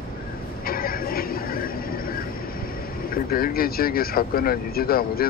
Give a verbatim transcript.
그러니까 일개지역의 사건은 유죄다 무죄다